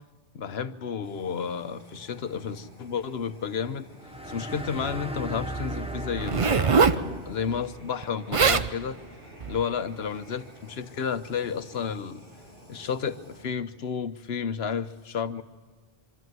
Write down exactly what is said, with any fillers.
بحبه. آه، في الشتاء في الصيف برضه بيبقى جامد. بس مشكلتي معاه ان انت ما تعرفش تنزل فيه زي ال... زي ما بحر ومية كده. اللي هو لا، انت لو نزلت مشيت كده هتلاقي اصلا ال- الشاطئ فيه طوب، فيه مش عارف شعاب